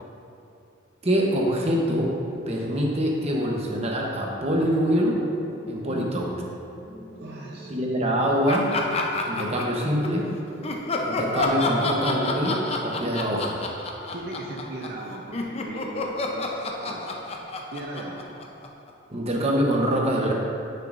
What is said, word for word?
¿Qué objeto permite evolucionar a Poliwhirl y Politoed? ¿Piedra agua, intercambio simple, intercambio con puntos de magia o piedra hoja? Tiene que ser piedra agua. Piedra de agua. Intercambio con roca de ver.